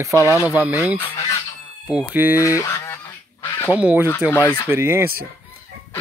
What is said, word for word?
falar novamente, porque como hoje eu tenho mais experiência,